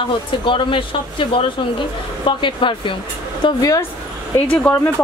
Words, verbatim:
হচ্ছে গরমের সবচেয়ে বড় সঙ্গী পকেট পারফিউম। তো ভিউয়ার্স, এই যে গরমে